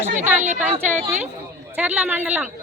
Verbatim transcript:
colony panchayat చర్ల మండలం